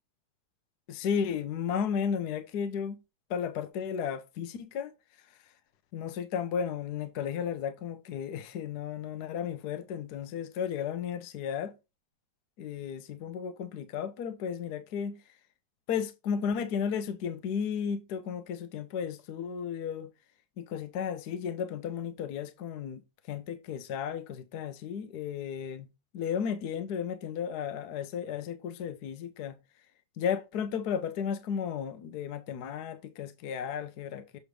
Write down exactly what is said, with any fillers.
Sí, más o menos. Mira que yo para la parte de la física no soy tan bueno. En el colegio la verdad como que no, no, no era mi fuerte. Entonces, claro, llegar a la universidad eh, sí fue un poco complicado, pero pues mira que, pues como que uno metiéndole su tiempito, como que su tiempo de estudio y cositas así, yendo de pronto a monitorías con gente que sabe y cositas así, eh, le iba metiendo, le iba metiendo a, a a ese, a ese curso de física. Ya de pronto por la parte más como de matemáticas, que álgebra, que